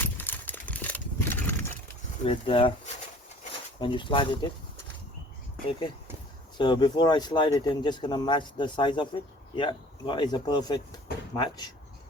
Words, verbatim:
with uh, when you slide it in. Okay, so before I slide it in, just gonna match the size of it. Yeah, that is a perfect match.